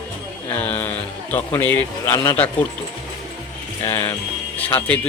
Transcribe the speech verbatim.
তখন এই রান্নাটা করতো। সাথে